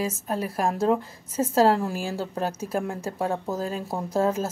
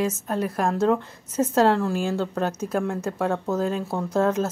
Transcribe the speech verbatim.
Alejandro se estarán uniendo prácticamente para poder encontrar las